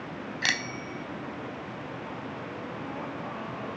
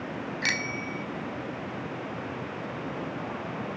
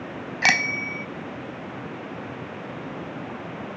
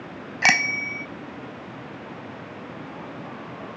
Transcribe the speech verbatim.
(no speech)